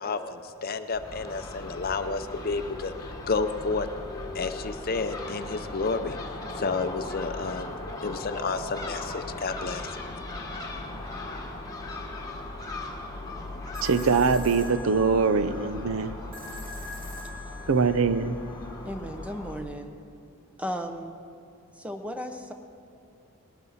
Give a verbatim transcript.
off and stand up in us and allow us to be able to go forth, as she said, in His glory. So it was a, um, it was an awesome message. God bless. To God be the glory. Amen. Go right ahead. Amen. Good morning. Um, so what I saw,